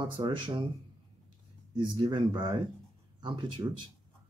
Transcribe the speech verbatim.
Acceleration is given by amplitude